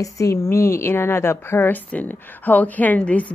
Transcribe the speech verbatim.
I see me in another person. How can this